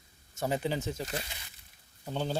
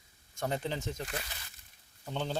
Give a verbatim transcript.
സമയത്തിനനുസരിച്ചൊക്കെ നമ്മളിങ്ങനെ